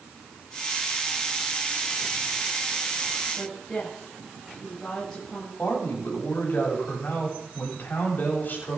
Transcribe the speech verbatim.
But yeah, he rides upon. Arden would order out of her mouth when the town bells struck